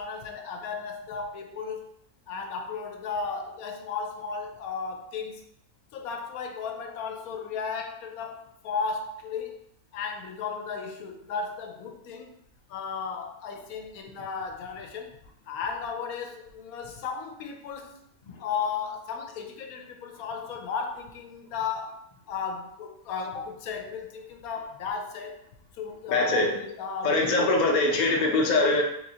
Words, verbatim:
and awareness the people and upload the, the small small uh, things. So that's why government also react the fastly and resolve the issue. That's the good thing uh, I seen in uh, generation. And nowadays you know, some people, uh, some educated people also not thinking the uh, uh, good side, will thinking the bad side. So uh, That's it. Uh, For example, for the educated people, sir,